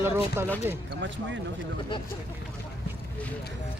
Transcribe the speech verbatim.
Laro talaga eh. Kamatch mo yun, no?